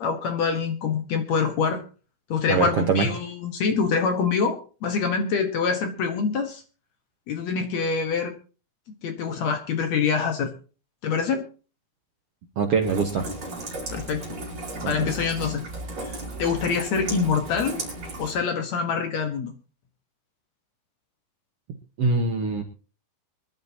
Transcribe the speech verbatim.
Estaba buscando a alguien con quien poder jugar. ¿Te gustaría A ver, jugar cuéntame. conmigo? ¿Sí? ¿Te gustaría jugar conmigo? Básicamente te voy a hacer preguntas y tú tienes que ver qué te gusta más, qué preferirías hacer. ¿Te parece? Ok, me gusta. Perfecto. Vale, empiezo yo entonces. ¿Te gustaría ser inmortal o ser la persona más rica del mundo? Mm,